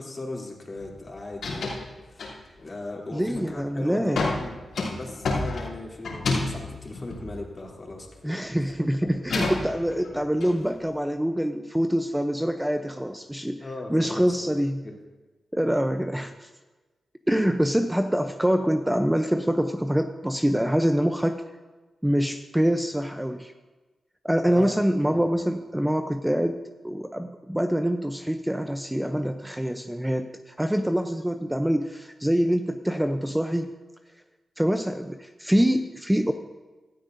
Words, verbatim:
كسروا الذكريات عادي. آه، ليه يا عم لا؟ بس يعني في مساحة التليفون اتملت بقى خلاص. انت انت عامل لهم باك اب على جوجل فوتوز فبالنسبه لك عادي خلاص، مش اه مش قصه دي. لا كده. بس انت حتى افكارك وانت عمال كده بتفكر في حاجات بسيطه، يعني حاسس ان مخك مش بيسرح قوي. انا أنا مثلا مره مثلا أنا مره كنت قاعد وبعد ما نمت وصحيت كده قاعد على السرير عمال اتخيل سيناريوهات. عارف انت اللحظه دي وقت انت عمال زي ان انت بتحلم وانت صاحي. فمثلا في في